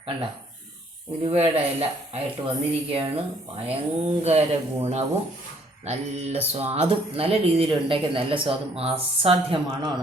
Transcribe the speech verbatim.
കണ്ട ഉലുവയുടെ ഇല ആയിട്ട് വന്നിരിക്കുകയാണ്. ഭയങ്കര ഗുണവും നല്ല സ്വാദും, നല്ല രീതിയിൽ ഉണ്ടാക്കിയ നല്ല സ്വാദും, അസാധ്യമാണ്.